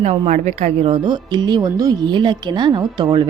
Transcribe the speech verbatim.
ನಾವು ಮಾಡಬೇಕಾಗಿರೋದು ಇಲ್ಲಿ ಒಂದು ಏಲಕ್ಕಿನ ನಾವು ತಗೊಳ್ಬೇಕು.